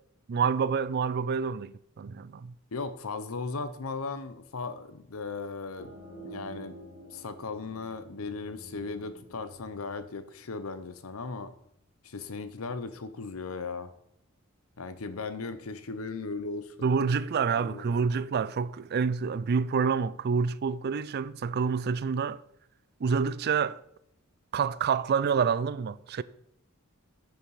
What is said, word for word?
Noel Baba, Noel Baba'ya da onu da kilitlenir ben. Yok, fazla uzatmadan fa e, yani sakalını belirli bir seviyede tutarsan gayet yakışıyor bence sana, ama işte seninkiler de çok uzuyor ya. Yani ki ben diyorum keşke benim de öyle olsa. Kıvırcıklar abi, kıvırcıklar çok en büyük problem o. Kıvırcık oldukları için sakalımı saçımda uzadıkça kat katlanıyorlar, anladın mı? Şey,